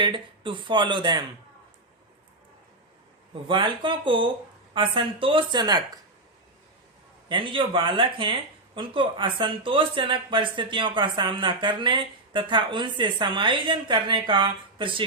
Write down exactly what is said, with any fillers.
to follow them. बालकों को असंतोषजनक यानी जो बालक हैं उनको असंतोषजनक परिस्थितियों का सामना करने तथा उनसे समायोजन करने का प्रशिक्षण